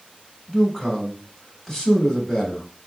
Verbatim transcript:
Do come. The sooner the better.